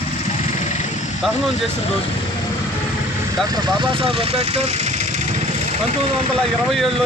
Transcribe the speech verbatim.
దహనం చేసిన రోజు డాక్టర్ బాబాసాహెబ్ అంబేద్కర్ పంతొమ్మిది వందల ఇరవై ఏడులో